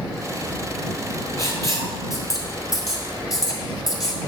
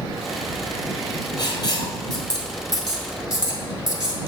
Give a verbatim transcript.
(no speech)